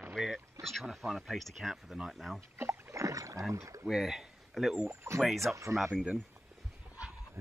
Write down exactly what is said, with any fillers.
We're just trying to find a place to camp for the night now, and we're a little ways up from Abingdon.